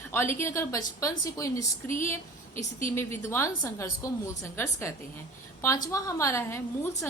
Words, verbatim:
और लेकिन अगर बचपन से कोई निष्क्रिय स्थिति में विद्वान संघर्ष को मूल संघर्ष कहते हैं। पांचवा हमारा है मूल